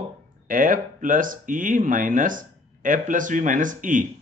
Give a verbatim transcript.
F plus E minus F plus we minus E